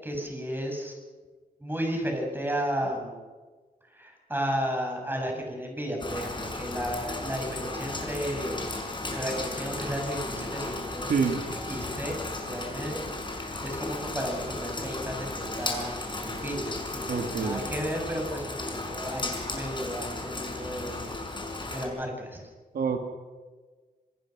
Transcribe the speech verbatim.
que sí es muy diferente a, a, a la que tiene Nvidia, por ejemplo, que la, la diferencia entre, entre la que yo tengo, que es la seis mil setecientos Sí. quince Extended, es como comparable con una treinta setenta Nvidia. Ok. Nada que ver, pero pues ahí medio va entendiendo de, de las marcas. Ok.